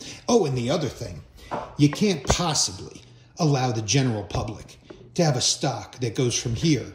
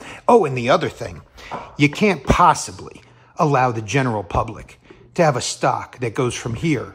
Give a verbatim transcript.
Oh, and the other thing, you can't possibly allow the general public to have a stock that goes from here